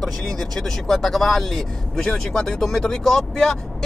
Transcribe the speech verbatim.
quattro cilindri, centocinquanta cavalli, duecentocinquanta newton metri di coppia,